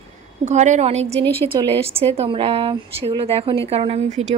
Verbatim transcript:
ঘরের অনেক জিনিসই চলে এসেছে, তোমরা সেগুলো দেখোনি কারণ আমি ভিডিও